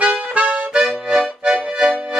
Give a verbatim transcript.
(no speech)